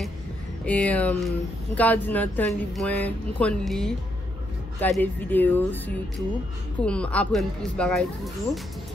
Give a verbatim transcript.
Et um, je garde dans temps libre, je compte lire, regarder des vidéos sur YouTube pour apprendre plus de choses toujours.